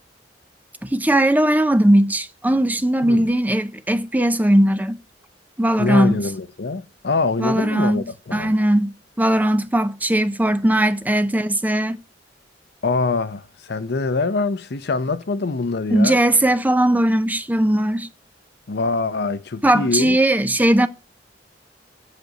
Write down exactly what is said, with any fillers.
Hikayeli oynamadım hiç. Onun dışında Hmm. bildiğin F- FPS oyunları. Ne Valorant. oynadın mesela? Aa, oynadın mı Valorant. Valorant? Aynen. Valorant, P U B G, Fortnite, E T S, Aa, sende neler varmış? Hiç anlatmadın bunları ya. C S falan da oynamışlığım var. Vay, çok iyi. P U B G'yi şeyden